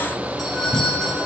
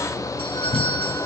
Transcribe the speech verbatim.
(no speech)